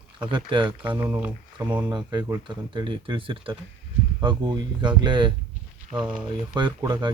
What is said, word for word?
ಅಗತ್ಯ ಕಾನೂನು ಕ್ರಮವನ್ನು ಕೈಗೊಳ್ತಾರೆ ಅಂತೇಳಿ ತಿಳಿಸಿರ್ತಾರೆ. ಹಾಗೂ ಈಗಾಗಲೇ ಎಫ್ ಐ ಆರ್ ಕೂಡ